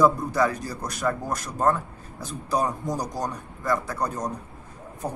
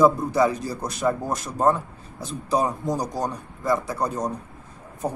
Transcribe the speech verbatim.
A brutális gyilkosság Borsodban, ezúttal Monokon vertek agyon